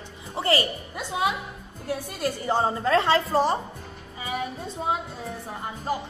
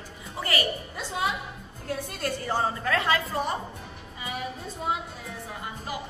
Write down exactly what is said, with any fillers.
Okay, this one, you can see this is on a very high floor, and this one is uh, unlocked.